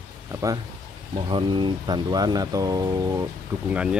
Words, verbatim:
apa mohon bantuan atau dukungannya